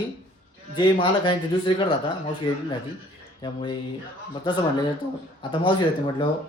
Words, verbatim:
जे मालक आहे ते दुसरीकडे राहता, मावशी येईल राहती, त्यामुळे मग तसं म्हणलं जातं. आता मावशी राहते म्हटलं